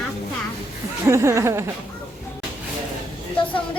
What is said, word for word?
To są